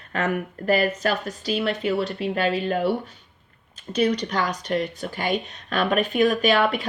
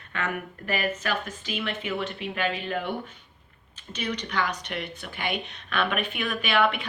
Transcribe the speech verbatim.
Um, their self-esteem, I feel, would have been very low due to past hurts, okay? Um, but I feel that they are becoming